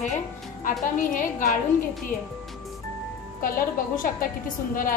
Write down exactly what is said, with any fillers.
आता मी हे गाळून घेतेय. कलर बघू शकता किती सुंदर आहे.